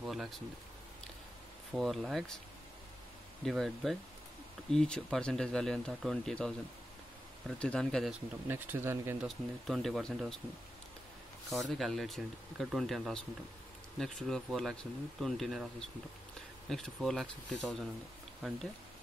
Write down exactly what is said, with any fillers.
Four lakhs ఉంది. Four lakhs divide by each percentage value ఎంత twenty thousand, ప్రతి దానికి అది వేసుకుంటాం. నెక్స్ట్ దానికి ఎంత వస్తుంది ట్వంటీ పర్సెంట్ వస్తుంది కాబట్టి క్యాలిక్యులేట్ చేయండి. ఇక్కడ ట్వంటీ అని రాసుకుంటాం. నెక్స్ట్ ఫోర్ ల్యాక్స్ ఉంది ట్వంటీనే రాసేసుకుంటాం. Next four lakhs fifty thousand ఉంది అంటే